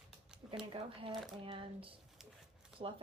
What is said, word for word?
we're gonna go ahead and fluff